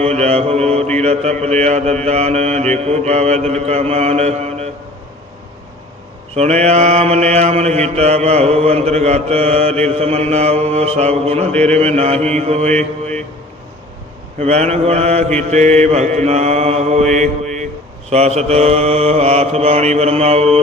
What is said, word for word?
ਜਾਹੋ ਤੀਰਥ ਪਦਿਆ ਦਦਾਨ ਜੇ ਕੋ ਪਾਵੈ ਦਿਲ ਕਾ ਮਾਨ ਸੁਣਿਆ ਮੰਨਿਆ ਮਨ ਕੀਤਾ ਭਾਉ ਅੰਤਰਗਤ ਤਿਰਥ ਮੰਨਾਓ ਸਭ ਗੁਣ ਤੇਰੇ ਮੈਂ ਨਾਹੀ ਹੋਏ ਵੈਣ ਗੁਣ ਕੀਤੇ ਭਗਤ ਨਾ ਹੋਏ ਸਾਸਤ ਆਥ ਬਾਣੀ ਬਰਮਾਓ